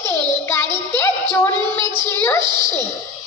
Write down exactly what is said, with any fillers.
রেলগাড়িতে জন্মেছিল সে।